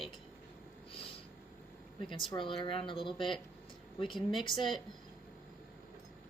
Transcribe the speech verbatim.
We can swirl it around a little bit. We can mix it